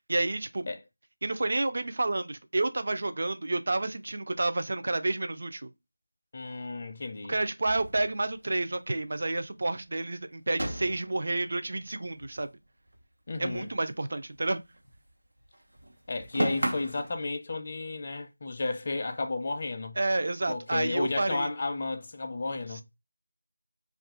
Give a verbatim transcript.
E aí, tipo. É, E não foi nem alguém me falando. Tipo, eu tava jogando e eu tava sentindo que eu tava sendo cada vez menos útil. hum, Porque era entendi. tipo, ah, eu pego e mato três, ok. Mas aí o suporte deles impede seis de morrerem durante vinte segundos, sabe? É muito Uhum. mais importante, entendeu? É, e aí foi exatamente onde, né, o Jeff acabou morrendo. É, exato. Aí Porque eu o Jeff não, parei. a a Mantis acabou morrendo.